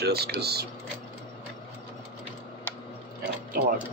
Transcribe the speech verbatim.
just because, you know, don't want to